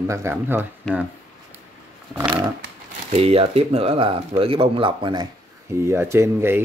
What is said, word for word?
chúng ta gắn thôi ha. Đó. Thì à, tiếp nữa là với cái bông lọc này này thì à, trên cái